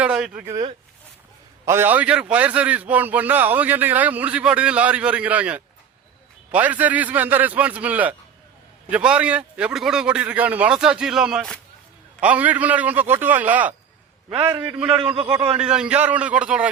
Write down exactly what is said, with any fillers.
ஆயிட்டு இருக்குது. அதை அவங்க ஃபயர் சர்வீஸ் போன் பண்ணா அவங்க என்னங்கிறாங்க, முனிசிபாலிட்டி லாரி வருங்கிறாங்க. ஃபயர் சர்வீஸும் எந்த ரெஸ்பான்ஸும் இல்லை. இங்க பாருங்க எப்படி கொண்டு கொட்டிட்டு இருக்காங்க, மனசாட்சி இல்லாம. அவங்க வீட்டு முன்னாடி கொண்டு போய் கொட்டுவாங்களா? மேயர் வீட்டு முன்னாடி கொண்டு போய் கொட்ட வேண்டியதான். இங்க யாரும் கொண்டு கொட்ட சொல்றாங்க?